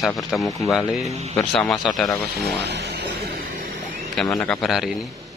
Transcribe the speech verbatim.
Saya bertemu kembali bersama saudaraku semua. Bagaimana kabar hari ini?